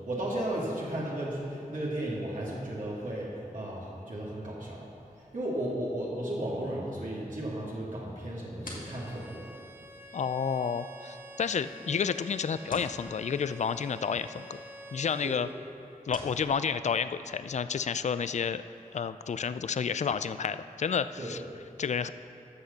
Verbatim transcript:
我到现在为止去看那个那个电影，我还是觉得会呃觉得很搞笑，因为我我我我是网络人嘛，所以基本上就是港片什么的就是看很多。哦，但是一个是周星驰他的表演风格，一个就是王晶的导演风格。你像那个王，我觉得王晶也是导演鬼才。你像之前说的那些呃《赌神》《赌圣》也是王晶拍的，真的，这个人